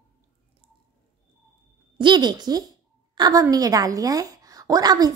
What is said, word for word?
ये देखिए अब हमने ये डाल लिया है और अब